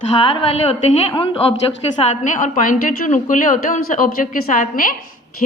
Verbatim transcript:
धार वाले होते हैं उन ऑब्जेक्ट के साथ में और पॉइंटेड जो नुकीले होते हैं उन ऑब्जेक्ट के साथ में